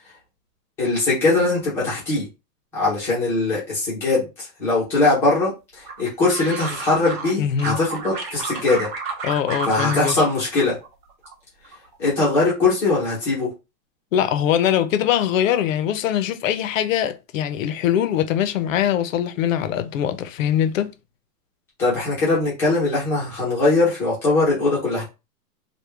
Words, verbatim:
السجادة لازم تبقى تحتيه، علشان ال- السجاد لو طلع بره، الكرسي اللي انت هتتحرك بيه مهم. هتخبط في السجادة، اه اه فاهم فهتحصل قصدك. مشكلة. انت هتغير الكرسي ولا هتسيبه؟ لا هو انا لو كده بقى هغيره يعني. بص انا اشوف اي حاجه يعني الحلول واتماشى معاها واصلح منها على قد ما اقدر، فاهمني انت. طيب احنا كده بنتكلم اللي احنا هنغير يعتبر الأوضة كلها.